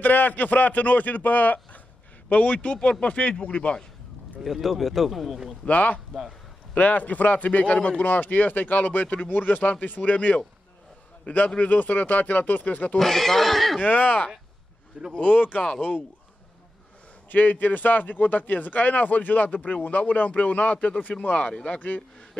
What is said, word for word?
Trească, frații noștri, pe, pe YouTube ori pe Facebook, libași. YouTube, YouTube. Da? Da. Trească, frații mei care mă cunoaște, ăsta e calul băietului Murgă, slantă-i sure meu. Le dea Dumnezeu sănătate la toți crescătorii de cal. Ia! O, cal, o! Ce interesați ne contacteze. Că ai n-a fost niciodată împreună, dar unea împreunat pentru filmare. Dacă